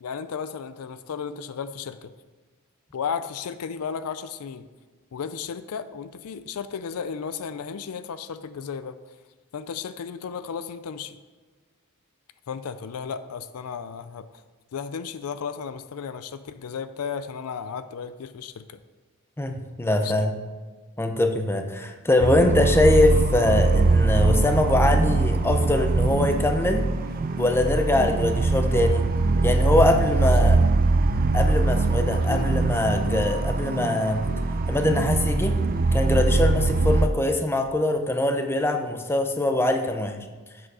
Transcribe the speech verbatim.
يعني انت مثلا، انت نفترض انت شغال في شركه، وقاعد في الشركه دي بقالك عشر سنين، وجات الشركه وانت في شرط جزائي، اللي مثلا اللي هيمشي هيدفع الشرط الجزائي ده، فانت الشركه دي بتقول لك خلاص انت امشي. فانت هتقول لها لا، اصل انا هت... ده هتمشي ده خلاص، انا مستغني عن الشرط الجزائي بتاعي عشان انا قعدت بقالي كتير في الشركه. مم. لا فعلا، منطقي فعلا. طيب وانت شايف آه، ان وسام ابو علي افضل ان هو يكمل ولا نرجع لجراديشار تاني؟ يعني هو قبل ما قبل ما اسمه ايه ده قبل ما ج... قبل ما عماد النحاس يجي، كان جراديشار ماسك فورمه كويسه مع كولر، وكان هو اللي بيلعب، ومستوى وسام ابو علي كان وحش.